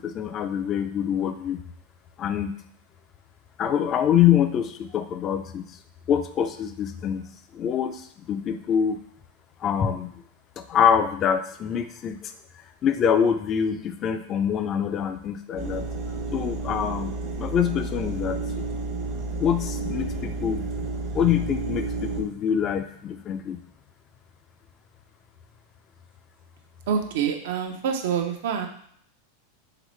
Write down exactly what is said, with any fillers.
person has a very good worldview. And I, ho- I only want us to talk about it. What causes these things? What do people um, have that makes it makes their worldview different from one another and things like that? So um, my first question is that what makes people? What do you think makes people view life differently? Okay. Um. First of all, before I,